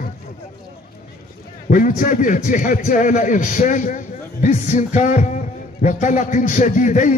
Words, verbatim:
ويتابع اتحاد تهلا إغشان باستنكار وقلق شديدين